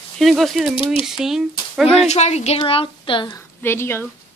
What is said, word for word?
Gonna go see the movie Sing. We're, We're gonna, gonna try to get her out the video.